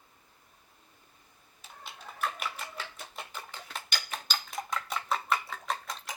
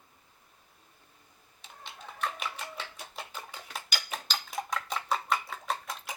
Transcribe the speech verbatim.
(no speech)